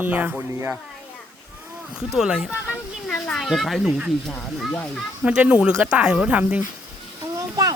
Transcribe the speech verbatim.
เนียโคเนียคือตัวอะไรอะจะคล้ายหนูสีขาหนูใหญ่มันจะหนูหรือกระต่ายเขาทำจริง